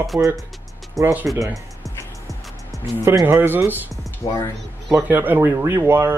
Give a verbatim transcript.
work. What else are we doing? Mm. Fitting hoses. Wiring. Blocking up, and we rewire